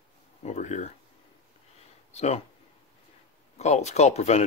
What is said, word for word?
over here. So call, it's called preventative